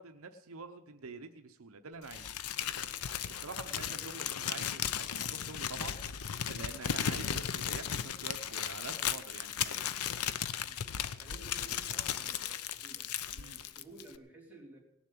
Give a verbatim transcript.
نفسي واخد دايرتي بسهوله، ده اللي انا عايزه. بصراحه بما ان اليوم مش عايز اروح شغل طبعا، لان انا عايز ارتاح في نفس الوقت على قد ما اقدر يعني. سهوله من حيث